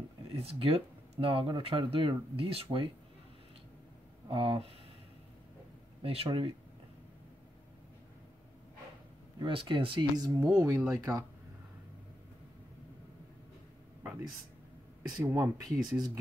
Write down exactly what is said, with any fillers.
it's good. Now I'm gonna try to do it this way. Uh, make sure we, you guys can see it's moving like a, but it's, it's in one piece. It's good.